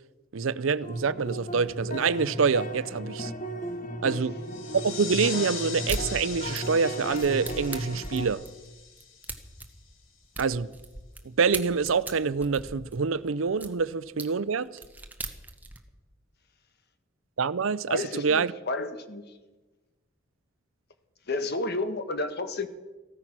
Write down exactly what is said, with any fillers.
Wie, sa wie sagt man das auf Deutsch? Also eine eigene Steuer. Jetzt habe ich's. Also, ich habe auch so gelesen, die haben so eine extra englische Steuer für alle englischen Spieler. Also, Bellingham ist auch keine hundert Millionen, hundertfünfzig Millionen wert. Damals, als er zu Real... Weiß ich nicht. Der ist so jung und der trotzdem